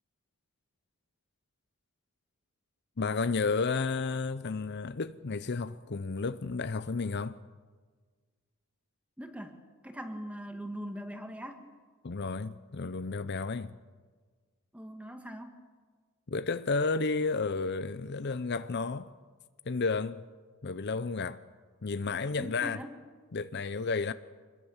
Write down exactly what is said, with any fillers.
Bà có nhớ ờ, thằng ờ, Đức ngày xưa học cùng lớp đại học với mình không? Đức à? Cái thằng à, lùn lùn béo béo đấy á? Đúng rồi, lùn lùn béo béo ấy. Ừ, nó làm sao? Bữa trước tớ đi ở giữa đường gặp nó trên đường, bởi vì lâu không gặp, nhìn mãi mới nhận Ghê ra. á. Đợt này nó gầy lắm.